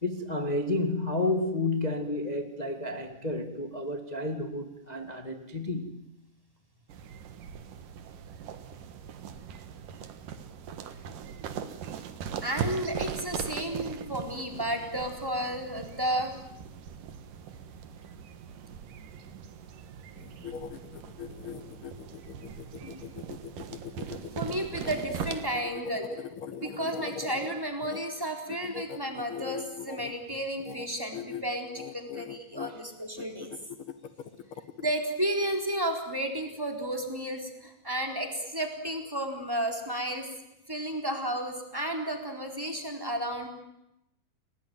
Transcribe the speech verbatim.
It's amazing how food can be act like an anchor to our childhood and identity. And it's the same for me, but the, for the for me with a different angle because my childhood memories are filled with my mother's meditating fish and preparing chicken curry on the special days. The experiencing of waiting for those meals and accepting from uh, smiles filling the house and the conversation around